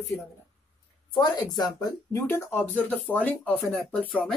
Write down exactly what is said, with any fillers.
phenomena. For example, Newton observed the falling of an apple from